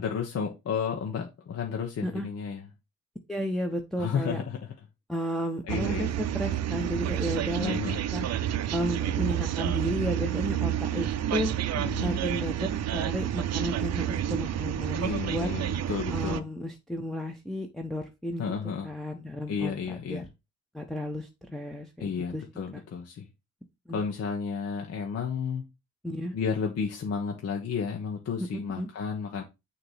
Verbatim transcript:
Terus sem eee, Mbak, makan terus ya Heeh. jadinya ya? Iya iya betul kayak, mmm, apa namanya, stres kan jadi kayak, ya udahlah kita, mmm, menyenangkan diri ya biasanya otak itu, eee, cenderung cari makanan yang tadi itu, makanan manis buat, Betul betul. mmm, menstimulasi endorfin Heeh gitu heeh. kan dalam Iya iya otak iya. biar nggak terlalu stres kayak Iya, gitu sih, betul Kak. betul sih. Kalau Mhm. misalnya emang Iya. biar lebih semangat lagi ya, emang betul sih Mhm mhm. makan makan